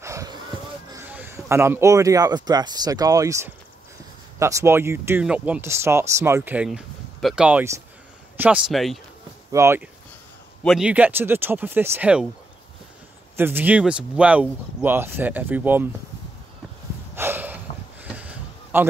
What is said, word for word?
And I'm already out of breath, so guys, that's why you do not want to start smoking. But guys, trust me, right, when you get to the top of this hill, the view is well worth it, everyone. I'm